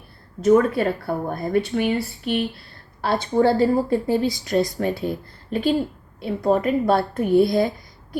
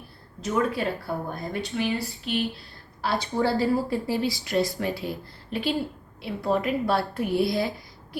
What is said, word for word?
जोड़ के रखा हुआ है, विच मीन्स कि आज पूरा दिन वो कितने भी स्ट्रेस में थे, लेकिन इम्पॉर्टेंट बात तो ये है कि